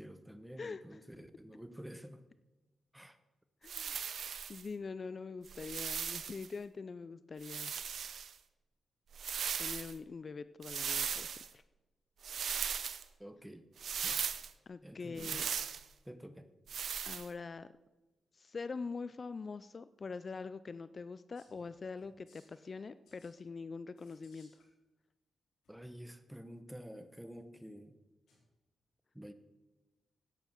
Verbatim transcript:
también, entonces no voy por eso. Sí, no, no, no me gustaría. Definitivamente no me gustaría tener un, un bebé toda la vida, por ejemplo. Ok. Ok. Te toca. Ahora, ser muy famoso por hacer algo que no te gusta o hacer algo que te apasione, pero sin ningún reconocimiento. Ay, esa pregunta cada que... Bye.